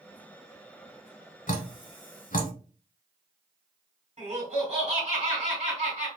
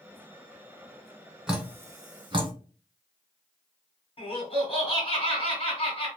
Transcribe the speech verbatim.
(no speech)